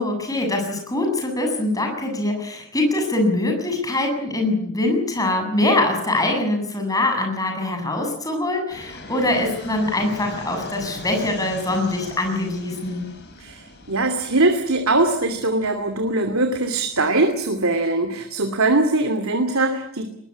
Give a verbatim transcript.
Okay, das ist gut zu wissen. Danke dir. Gibt es denn Möglichkeiten, im Winter mehr aus der eigenen Solaranlage herauszuholen? Oder ist man einfach auf das schwächere Sonnenlicht angewiesen? Ja, es hilft, die Ausrichtung der Module möglichst steil zu wählen. So können Sie im Winter die